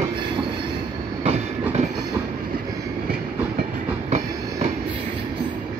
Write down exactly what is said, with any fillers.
(no speech)